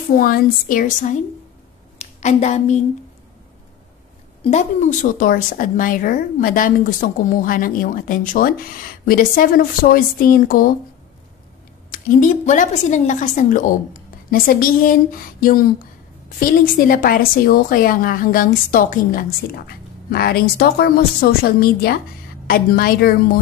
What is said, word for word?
Wands, air sign. Ang daming, daming mong suitors, admirer. Madaming gustong kumuha ng iyong atensyon. With the Seven of Swords, tingin ko, hindi, wala pa silang lakas ng loob. Nasabihin yung feelings nila para sa'yo, kaya nga hanggang stalking lang sila. Maaring stalker mo sa social media, admirer mo